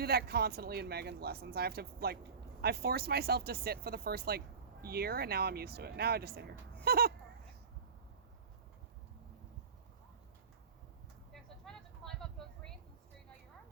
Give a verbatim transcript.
do that constantly in Megan's lessons. I have to, like, I forced myself to sit for the first, like, year, and now I'm used to it. Now I just sit here. Yeah, so try not to climb up those reins and straighten out your arms